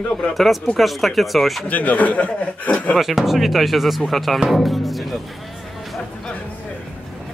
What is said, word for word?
Dobra, teraz pukasz w takie coś. Dzień dobry. No właśnie, przywitaj się ze słuchaczami. Dzień dobry.